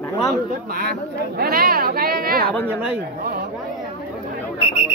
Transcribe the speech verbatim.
Nặng không? Nè nè, ok nè. Bưng giùm đi.